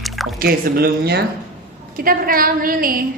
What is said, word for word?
Oke, sebelumnya kita perkenalan dulu nih.